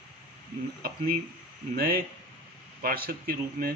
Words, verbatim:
अपनी नए पार्षद के रूप में